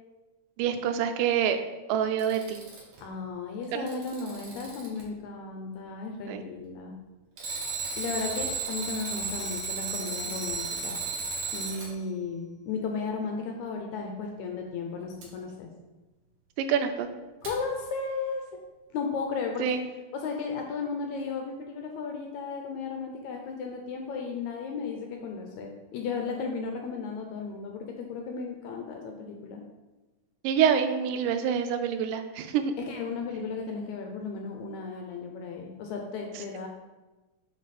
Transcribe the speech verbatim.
diez cosas que odio de ti. Ay, esa es Con- de los noventa, esa me encanta, es re sí. linda. Y la verdad que a mí también me gustan mucho las comedias románticas. Mi, mi comedia romántica favorita es Cuestión de Tiempo, no sé si conoces. Sí, conozco. ¿Conoces? No puedo creer, porque, Sí. o sea, que a todo el mundo le digo, mi película favorita de comedia romántica es Cuestión de Tiempo y nadie me dice que conoce. Y yo la termino recomendando a todo el mundo porque te juro que me encanta esa película. Yo ya vi mil veces esa película. Es que es una película que tenés que ver por lo menos una vez al año por ahí. O sea, te, te da